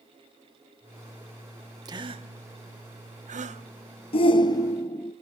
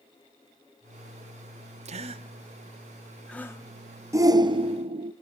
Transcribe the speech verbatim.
Ooh.